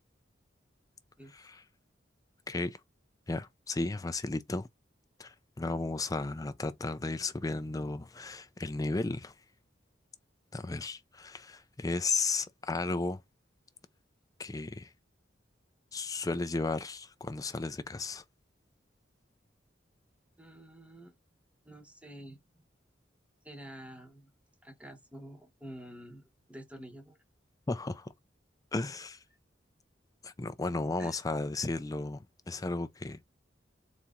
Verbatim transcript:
Ok, ya, sí, facilito. Vamos a, a tratar de ir subiendo el nivel. A ver, es algo que sueles llevar cuando sales de casa. Ah, no sé, ¿será acaso un destornillador? Bueno, bueno, vamos a decirlo. Es algo que